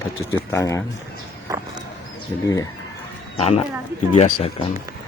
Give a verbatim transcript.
cuci tangan, jadi anak dibiasakan